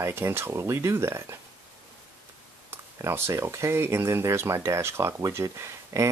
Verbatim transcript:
I can totally do that. And I'll say okay, and then there's my dash clock widget. And